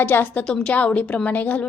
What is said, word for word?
जास्त तुमच्या आवडीप्रमाणे घालू